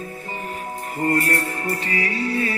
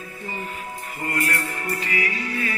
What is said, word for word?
ফুল ফুটিয়ে